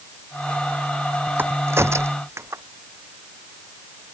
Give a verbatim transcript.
(no speech)